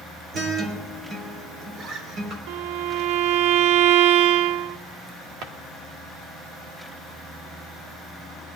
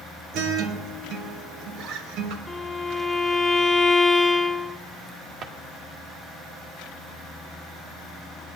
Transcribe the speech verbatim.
(no speech)